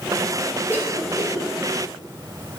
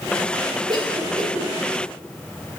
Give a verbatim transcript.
(no speech)